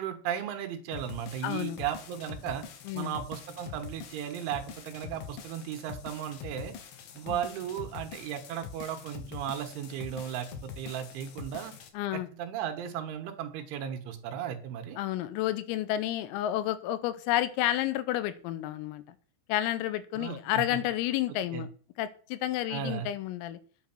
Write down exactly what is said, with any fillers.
Time అనేది ఇచ్చేయాలనమాట. ఈ అవును. గ్యాప్‌లో గనక మనం హ్మ్. ఆ పుస్తకం కంప్లీట్ చేయాలి. లేకపోతే గనక ఆ పుస్తకం తీసేస్తాము అంటే, వాళ్ళు అంటే ఎక్కడ కూడా కొంచెం ఆలస్యం చేయడం, లేకపోతే ఇలా చేయకుండా ఆ! ఖచ్చితంగా అదే సమయంలో కంప్లీట్ చేయడానికి చూస్తారా అయితే మరి? అవును. రోజుకింతని ఆహ్, ఒకొక్ ఒక్కొక్కసారి క్యాలెండర్ కూడా పెట్టుకుంటాం అనమాట. క్యాలెండర్ పెట్టుకొని ఆ! అరగంట రీడింగ్ ఓకే. టైమ్. ఖచ్చితంగా రీడింగ్ ఆ! టైమ్ ఉండాలి.